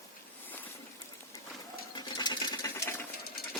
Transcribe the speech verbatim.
(no speech)